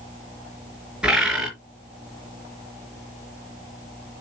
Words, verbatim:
(no speech)